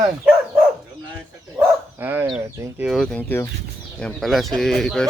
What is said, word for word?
Ay, thank you, thank you. Yan pala si Kuya